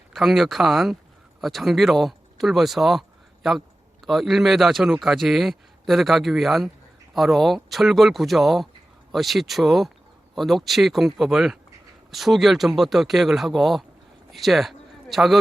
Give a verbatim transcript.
강력한 장비로 뚫어서 약 일 미터 전후까지 내려가기 위한 바로 철골 구조 시추 녹취 공법을 수개월 전부터 계획을 하고 이제 작업